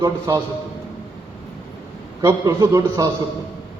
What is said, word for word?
ದೊಡ್ಡ ಸಾಹಸ ಕಪ್ ಕಳಿಸೋ ದೊಡ್ಡ ಸಾಹಸ